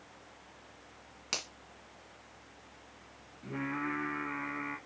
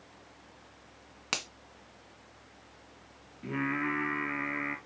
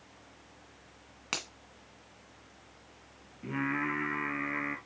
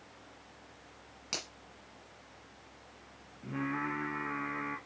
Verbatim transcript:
Mm.